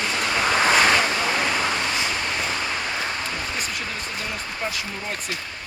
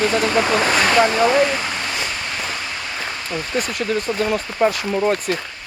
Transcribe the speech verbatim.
У тисяча дев'ятсот дев'яносто першому році